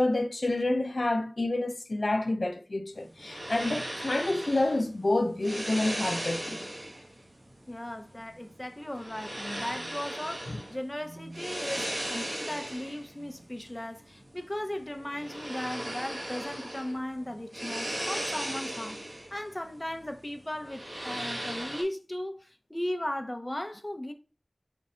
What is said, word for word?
so that children have even a slightly better future. And that kind of love is both beautiful and heartbreaking. Yes, that exactly all right. And that was of generosity is something that leaves me speechless because it reminds me that wealth doesn't determine the richness of someone's heart. And sometimes the people with uh, the least to give are the ones who give